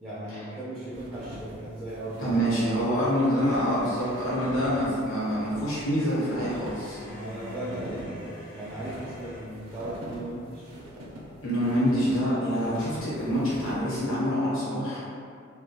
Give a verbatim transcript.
يعني بيحبّوا الشاي بالنعناع زي طب أكتر ماشي، هو أرمل ده آه بالضبط، أرمل ده ما ف ما ما ما فيهوش ميزة في الحياة خالص. ما ده تقريبًا يعني عارف مثلًا تعرف نونو مندش؟ نونو مندش ده، أنا شُفت الماتش بتاع باريس اللي عمله على صلاح.